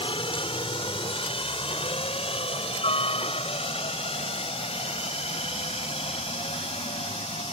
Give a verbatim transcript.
(no speech)